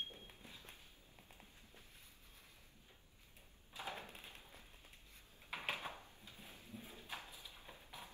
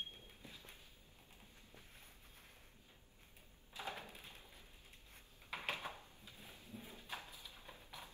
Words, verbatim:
(no speech)